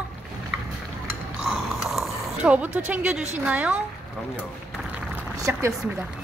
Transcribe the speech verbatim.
저부터 챙겨주시나요? 그럼요. 시작되었습니다.